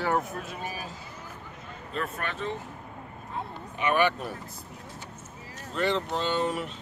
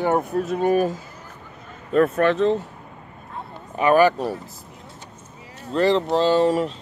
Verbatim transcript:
Are fragile, they're fragile arachnids. Red or brown